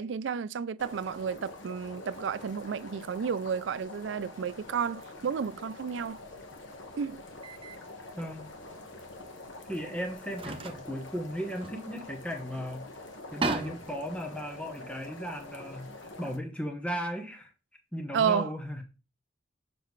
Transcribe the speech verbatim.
Thế trong trong cái tập mà mọi người tập ừm, tập gọi thần hộ mệnh thì có nhiều người gọi được ra được mấy cái con, mỗi người một con khác nhau. Vâng. Thì em xem cái tập cuối cùng ấy, em thích nhất cái cảnh mà cái bà nhiễm phó mà mà gọi cái dàn ờ, bảo vệ trường ra ấy, nhìn nó Ờ, ngầu.